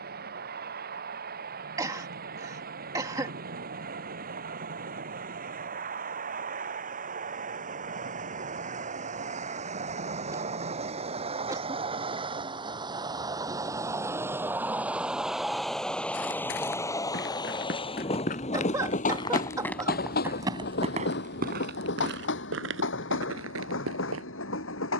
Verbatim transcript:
(no speech)